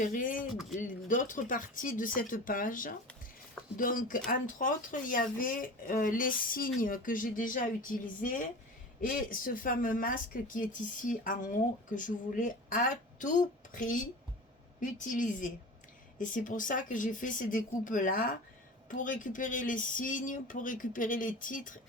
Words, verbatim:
d'autres parties de cette page. Donc, entre autres, il y avait euh, les signes que j'ai déjà utilisés et ce fameux masque qui est ici en haut que je voulais à tout prix utiliser. Et c'est pour ça que j'ai fait ces découpes-là, pour récupérer les signes, pour récupérer les titres